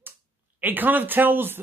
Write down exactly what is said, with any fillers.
it kind of tells